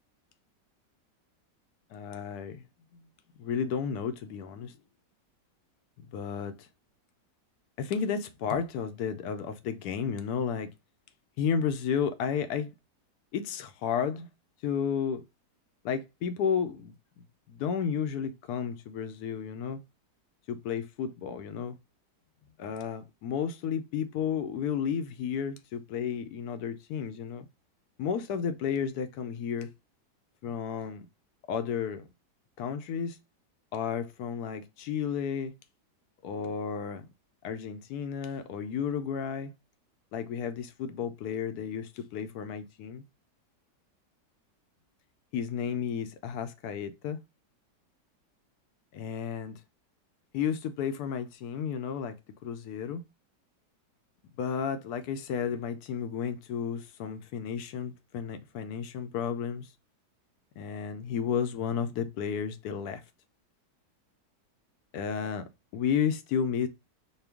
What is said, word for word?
I really don't know, to be honest, but I think that's part of the of, of the game. You know, like here in Brazil, I I it's hard to, like, people don't usually come to Brazil. You know, to play football. You know, uh, mostly people will live here to play in other teams. You know, most of the players that come here from other countries are from like Chile or Argentina or Uruguay. Like we have this football player that used to play for my team. His name is Arrascaeta, and he used to play for my team, you know, like the Cruzeiro. But like I said, my team went to some financial fina- financial problems, and he was one of the players that left. Uh, we still meet